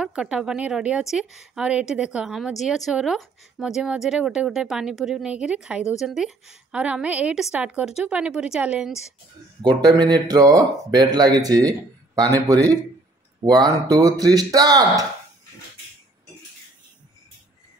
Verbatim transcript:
कटा पानी रेडी अच्छी और ये देख आम झील छोर मझे मझे गोटे गोटे पानीपुरी नहीं खाई दौरान और आम ये स्टार्ट करूँ पानीपुरी चैलेंज। गोटे मिनिट रो बेट लगी panipuri one two three start.